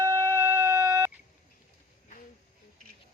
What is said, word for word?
(no speech)